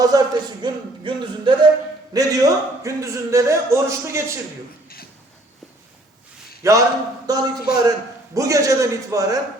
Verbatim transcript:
Pazartesi gün, gündüzünde de ne diyor? Gündüzünde de oruçlu geçir diyor. Yarından itibaren, bu geceden itibaren